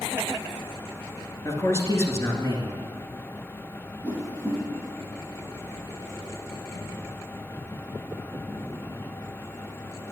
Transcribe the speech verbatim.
Of course, peace was not made.